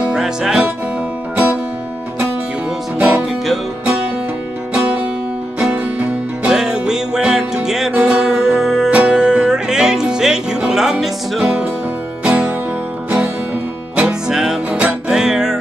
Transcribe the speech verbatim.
Cries out, it wasn't long ago that we were together, and you said you love me so.